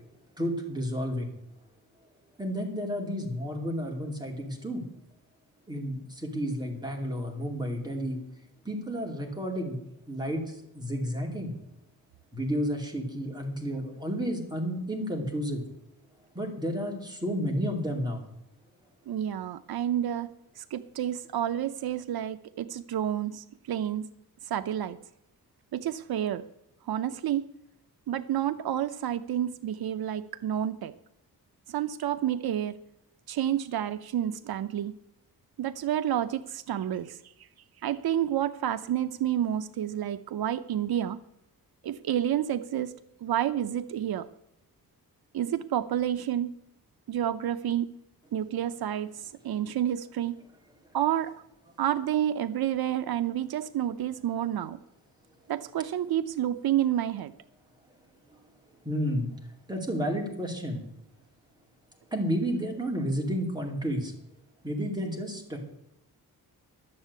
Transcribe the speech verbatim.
truth dissolving. And then there are these Mormon urban sightings too. In cities like Bangalore, Mumbai, Delhi, people are recording lights zigzagging. Videos are shaky, unclear, always un- inconclusive. But there are so many of them now. Yeah, and uh, skeptics always says like it's drones, planes, satellites, which is fair, honestly. But not all sightings behave like non-tech. Some stop mid-air, change direction instantly. That's where logic stumbles. I think what fascinates me most is like why India? If aliens exist, why visit here? Is it population, geography, nuclear sites, ancient history, or are they everywhere and we just notice more now? That question keeps looping in my head. Hmm, that's a valid question. And maybe they're not visiting countries. Maybe they're just